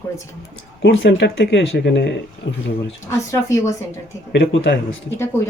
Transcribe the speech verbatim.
করেছিলাম। কোন সেন্টার থেকে সেখানে অংশগ্রহণ করেছো? আশরাফ ইয়োগা সেন্টার থেকে। এটা কোথায় অবস্থিত? এটা